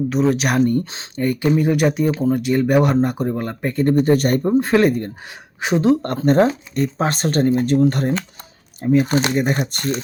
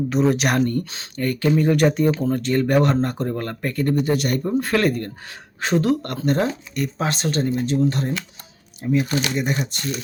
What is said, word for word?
দূর জানি এই কেমিক্যাল জাতীয় কোনো জেল ব্যবহার না করে বলা, প্যাকেটের ভিতরে যাই পাবেন ফেলে দিবেন। শুধু আপনারা এই পার্সেলটা নেবেন। যেমন ধরেন আমি আপনাদেরকে দেখাচ্ছি,